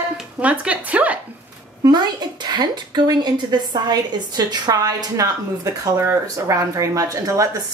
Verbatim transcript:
let's get to it. My intent going into this side is to try to not move the colors around very much and to let this